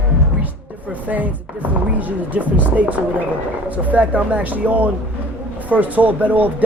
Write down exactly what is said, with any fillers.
reach different fans in different regions, different states or whatever. So in fact, I'm actually on First Tour Better Off